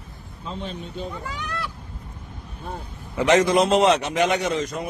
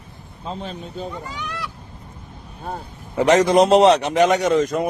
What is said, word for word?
মামু এমনি দেওয়া হ্যাঁ, বাকি তো লম্বা বাঘ আমরা এলাকার ওই